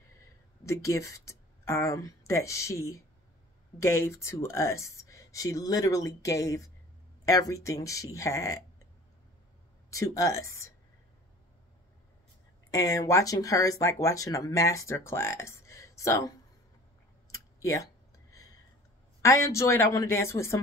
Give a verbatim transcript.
the gift um, that she gave to us. She literally gave everything she had to us. And watching her is like watching a master class. So, yeah. I enjoyed I Want to Dance with Somebody.